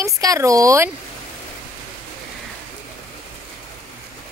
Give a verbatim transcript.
Games karon.